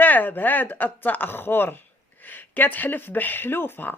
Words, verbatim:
بهذا التأخر كتحلف بحلوفها